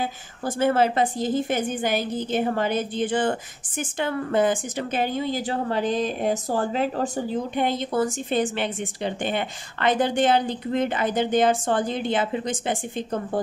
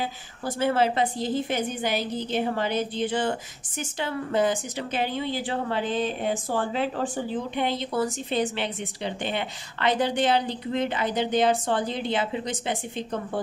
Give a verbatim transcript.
उसमें हमारे पास यही फेजेस आएंगी कि हमारे ये जो सिस्टम सिस्टम कह रही हूँ, ये जो हमारे सॉल्वेंट और सोल्यूट है ये कौन सी फेज़ में एग्जिस्ट करते हैं, either they are liquid, either they are solid, या फिर कोई स्पेसिफिक कंपाउंड